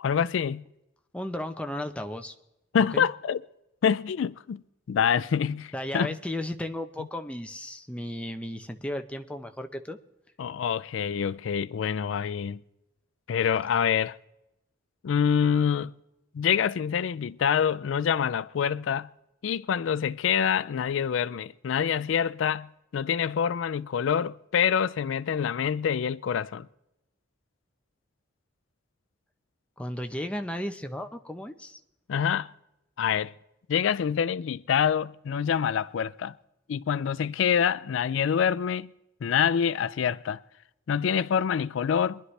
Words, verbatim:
algo así. Un dron con un altavoz. ¿Ok? Dale. O sea, ya ves que yo sí tengo un poco mis, mi, mi sentido del tiempo mejor que tú. O- ok, ok, bueno, va bien. Pero, a ver. mm, llega sin ser invitado, no llama a la puerta y cuando se queda nadie duerme, nadie acierta, no tiene forma ni color, pero se mete en la mente y el corazón. Cuando llega nadie se va, ¿cómo es? Ajá. A ver, llega sin ser invitado, no llama a la puerta. Y cuando se queda, nadie duerme, nadie acierta. No tiene forma ni color,